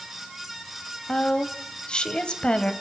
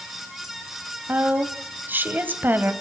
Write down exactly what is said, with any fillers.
Oh, she is better.